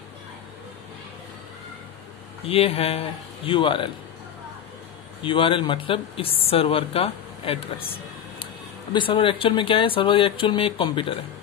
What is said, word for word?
ये है you R L. You R L मतलब इस सर्वर का एड्रेस। अब इस सर्वर एक्चुअल में क्या है? सर्वर एक्चुअल में एक कंप्यूटर है।